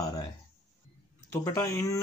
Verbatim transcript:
आ रहा है। तो बेटा इन